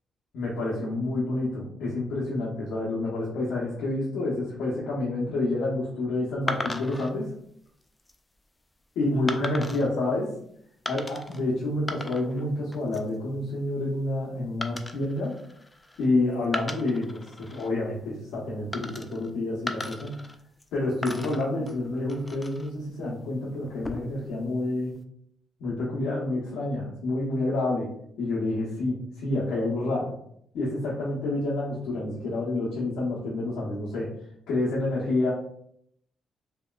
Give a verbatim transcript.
Me pareció muy bonito, es impresionante, o sea, de los mejores paisajes que he visto, ese fue ese camino entre Villa La Angostura y San Martín de los Andes, y muy buena energía, ¿sabes? Ah, ah, De hecho, me pasó algo muy casual, hablé con un señor en una, en una tienda, y hablamos, y pues, obviamente se está teniendo turistas todos los días y la cosa, pero estuvimos hablando, y el señor me dijo, ustedes no sé si se dan cuenta, pero que hay una energía muy, muy peculiar, muy extraña, es muy, muy agradable. Y yo le dije, sí, sí, acá hay algo raro. Y es exactamente Villa La Angostura, ni siquiera Bariloche ni San Martín de los Andes, no sé. ¿Crees en la energía?